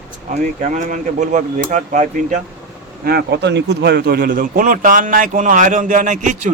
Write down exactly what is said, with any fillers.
আমি ক্যামেরাম্যানকে বলবো দেখার পাইপিংটা, হ্যাঁ কত নিখুঁতভাবে তৈরি হলো। দেখুন কোনো টান নাই, কোনো আয়রন দেওয়া নাই, কিচ্ছু